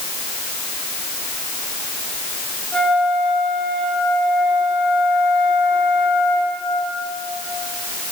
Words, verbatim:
(no speech)